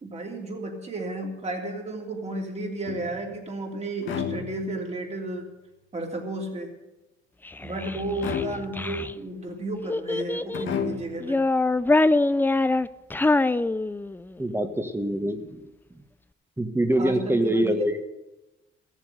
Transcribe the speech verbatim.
भाई जो बच्चे हैं कायदे में तो उनको फोन इसलिए दिया गया है कि तुम अपनी स्टडी से रिलेटेड पढ़ सको उस पे। बट वो उसका दुरुपयोग दुरुपयोग कर रहे हैं उपयोग की जगह पे। You're running out of time. बात तो सही है भाई, वीडियो गेम्स का यही है भाई।